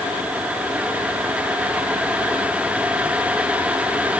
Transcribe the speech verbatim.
(no speech)